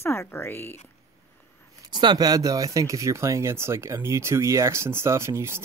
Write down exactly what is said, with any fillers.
It's not great. It's not bad, though. I think if you're playing against, like, a Mewtwo E X and stuff, and you